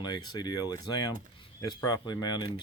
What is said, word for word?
a C D L exam. It's properly mounted